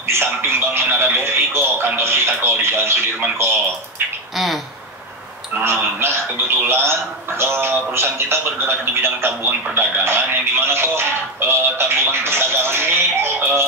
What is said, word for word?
Di samping Bank Menara B R I kok, kantor kita kok di Jalan Sudirman kok. Hmm. Hmm, nah kebetulan uh, perusahaan kita bergerak di bidang tabungan perdagangan yang dimana kok uh, tabungan perdagangan ini uh,